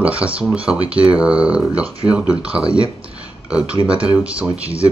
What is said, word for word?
la façon de fabriquer euh, leur cuir, de le travailler. Euh, tous les matériaux qui sont utilisés